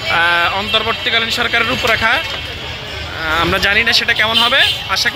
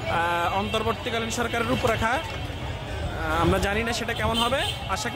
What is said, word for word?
অন্তর্বর্তীকালীন সরকারের রূপরেখা। আমরা জানি না সেটা কেমন হবে, আশা